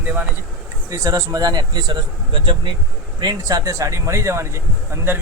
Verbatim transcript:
દેવાની છે। એટલી સરસ મજાની એટલી સરસ ગજબની પ્રિન્ટ સાથે સાડી મળી જવાની છે। અંદર